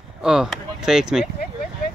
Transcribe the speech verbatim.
Oh, take me.